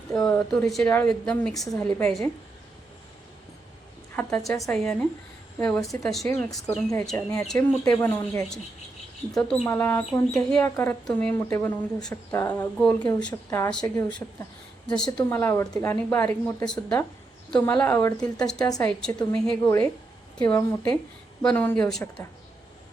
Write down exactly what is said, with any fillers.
तुरीची डाळ एकदम मिक्स झाली पाहिजे. हाताच्या साह्याने व्यवस्थित अशी मिक्स करून घ्यायचे आणि ह्याचे मुठे बनवून घ्यायचे. तर तुम्हाला कोणत्याही आकारात तुम्ही मुठे बनवून घेऊ शकता, गोल घेऊ शकता, असे घेऊ शकता, जसे तुम्हाला आवडतील. आणि बारीक मोठेसुद्धा तुम्हाला आवडतील तशा साईजचे तुम्ही हे गोळे किंवा मुठे बनवून घेऊ शकता.